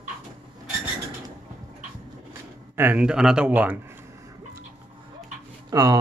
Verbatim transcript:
and another one. Uh,